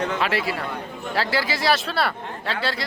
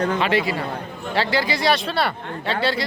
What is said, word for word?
হাটে কিনা এক দেড় কেজি আসবে না এক দেড় কেজি